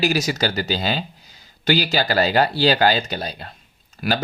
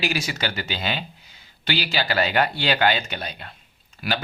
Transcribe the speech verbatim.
Degree सिद्ध कर देते हैं तो ये क्या कहलाएगा, ये एक आयत कहलाएगा। नब्बे